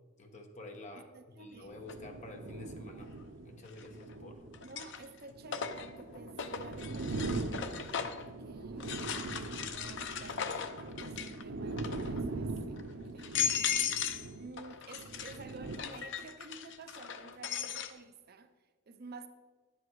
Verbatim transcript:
Entonces por ahí la, Está la voy a chévere. buscar para el fin de semana. Muchas gracias por... No, está chévere lo que te decía. Porque pues, igual como dices, mm, es, es algo de lo que creo que a mí me pasó al entrar en el vocalista. Es más